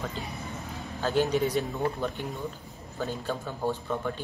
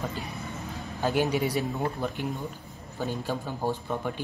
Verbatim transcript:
Again, there is a note, working note for income from house property.